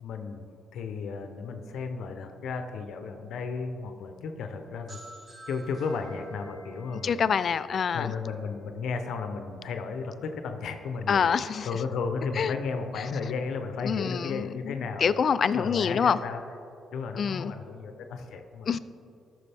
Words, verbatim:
Mình thì, ờ, để mình xem lại, thật ra thì dạo gần đây hoặc là trước giờ thật ra thì chưa chưa có bài nhạc nào mà, kiểu mà, Chưa mình có bài nào, mình à. mình mình mình nghe xong là mình thay đổi lập tức cái tâm trạng của mình liền. Ờ. Thường á thường á thì mình phải nghe một khoảng thời gian, ý là mình phải hiểu được cái giai điệu như thế Ừm, nào, kiểu, cũng hông ảnh cái hưởng lời nhiều, đúng hông? ra sao. Đúng rồi, nó cũng hông Ừm. ảnh hưởng nhiều tới tâm trạng của mình.